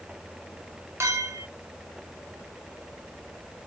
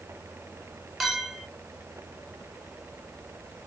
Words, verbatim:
(no speech)